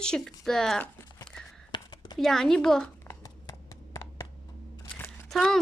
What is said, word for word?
çıktı. Yani bu. Tamam.